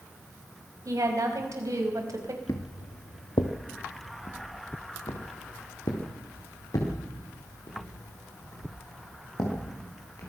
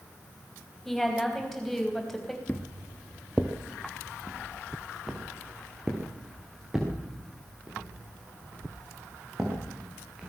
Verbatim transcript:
He had nothing to do but to pick.